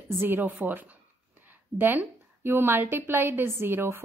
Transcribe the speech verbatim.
zero four. Then you multiply this zero four